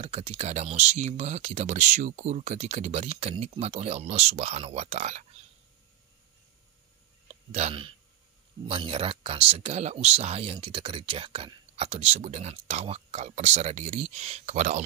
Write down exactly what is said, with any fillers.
ketika ada musibah, kita bersyukur ketika diberikan nikmat oleh Allah Subhanahu wa Ta'ala. Dan menyerahkan segala usaha yang kita kerjakan, atau disebut dengan tawakal, berserah diri kepada Allah